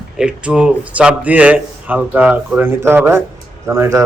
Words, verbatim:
একটু চাপ দিয়ে হালকা করে নিতে হবে যেন এটা